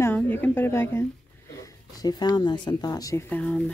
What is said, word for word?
No, you can put it back in. She found this and thought she found